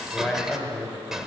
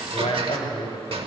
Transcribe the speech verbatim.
Why are you so upset?